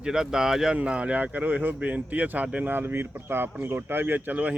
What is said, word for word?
ਜਿਹੜਾ ਦਾਜ ਆ ਨਾ ਲਿਆ ਕਰੋ, ਇਹੋ ਬੇਨਤੀ ਹੈ। ਸਾਡੇ ਨਾਲ ਵੀਰ ਪ੍ਰਤਾਪ ਨਗੋਟਾ ਵੀ ਆ, ਚਲੋ ਅਸੀਂ